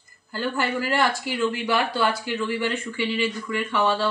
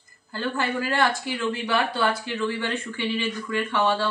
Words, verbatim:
hello ভাই বোনেরা, আজকে রবিবার, তো আজকে রবিবারে সুখে নিরে দুপুরের খাওয়া দাওয়া